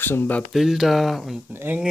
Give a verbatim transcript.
so ein paar Bilder und ein Engel.